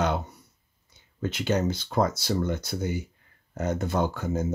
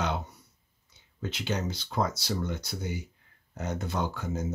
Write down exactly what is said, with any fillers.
which again was quite similar to the uh, the Vulcan in